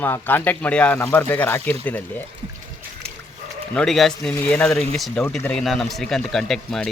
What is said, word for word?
Contact ಮಾಡಿ, ಆ number ಬೇಕಾದ್ರೆ ಹಾಕಿರ್ತೀನಿ ಅಲ್ಲಿ ನೋಡಿ ಗಾಯ್ಸ್. ನಿಮಗೆ ಏನಾದರೂ ಇಂಗ್ಲೀಷ್ ಡೌಟ್ ಇದ್ದರೆ ನಮ್ಮ ಶ್ರೀಕಾಂತ್ ಕಾಂಟ್ಯಾಕ್ಟ್ ಮಾಡಿ.